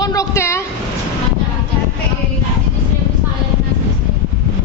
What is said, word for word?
कौन रोकते हैं?